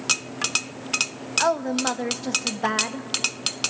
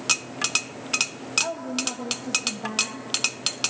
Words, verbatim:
Oh, the mother's just as bad.